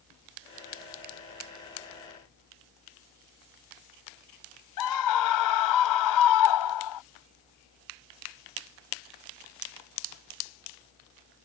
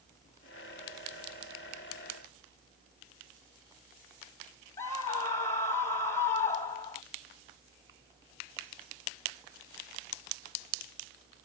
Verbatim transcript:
(no speech)